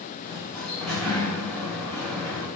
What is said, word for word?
(no speech)